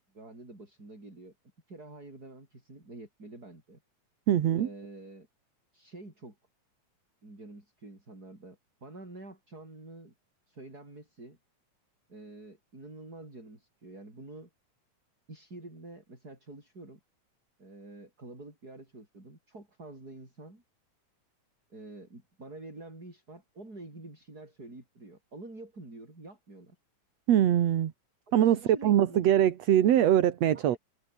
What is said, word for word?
Bende de başında geliyor. Bir kere hayır demem kesinlikle yetmeli bence. Hı hı. Ee, Şey çok canımı sıkıyor insanlarda. Bana ne yapacağını söylenmesi e, inanılmaz canımı sıkıyor. Yani bunu iş yerinde mesela çalışıyorum. E, kalabalık bir yerde çalışıyordum. Çok fazla insan e, bana verilen bir iş var. Onunla ilgili bir şeyler söyleyip duruyor. Alın yapın diyorum. Yapmıyorlar. Hmm. Ama Ama nasıl böyle yapılması gerektiğini öğretmeye çalış.